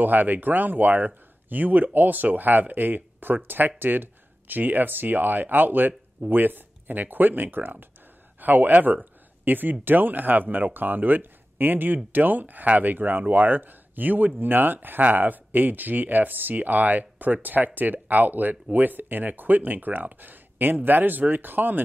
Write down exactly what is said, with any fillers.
have a ground wire, you would also have a protected G F C I outlet with an equipment ground. However, if you don't have metal conduit and you don't have a ground wire, you would not have a G F C I protected outlet with an equipment ground. And that is very common